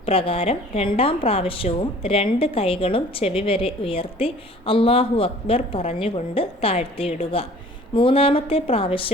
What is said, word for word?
പ്രകാരം രണ്ടാം പ്രാവശ്യവും രണ്ട് കൈകളും ചെവി വരെ ഉയർത്തി അല്ലാഹു അക്ബർ പറഞ്ഞുകൊണ്ട് താഴ്ത്തിയിടുക. മൂന്നാമത്തെ പ്രാവശ്യം